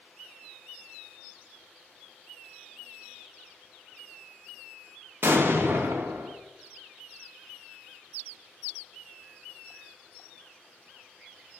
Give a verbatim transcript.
(no speech)